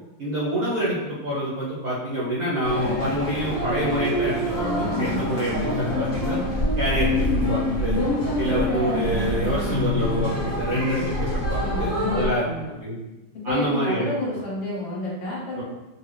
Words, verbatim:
இந்த உணவு எடுத்துட்டு போறது வந்து பார்த்தீங்க அப்படின்னா, நான் மறுபடியும் பழைய முறையில எடுத்துட்டு போறோம். எந்த முறை அப்படிங்கிறது பார்த்தீங்கன்னா, கேரியர் எடுத்துட்டு போறது, இல்ல வந்து ஒரு எவர் சில்வர்ல ரெண்டு எடுத்துட்டு போறது, அதுல அந்த மாரி எனக்கு ஒரு சந்தேகம். அந்த டேப்